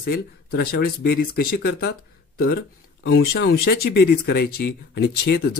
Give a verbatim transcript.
असेल तर अशा वेळेस बेरीज कशी करतात तर अंशा अंशाची बेरीज करायची आणि छेद